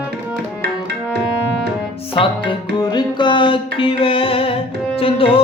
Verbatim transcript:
ਸਤਿਗੁਰ ਕਾ ਖਿਵੈ ਚੰਦੋ